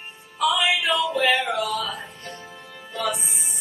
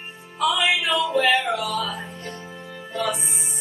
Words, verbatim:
I know where I must